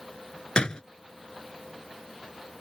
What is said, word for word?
(no speech)